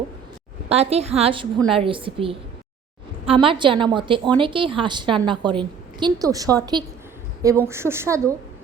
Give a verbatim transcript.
পাতে হাঁস ভুনার রেসিপি। আমার জানা মতে অনেকেই হাঁস রান্না করেন, কিন্তু সঠিক এবং সুস্বাদু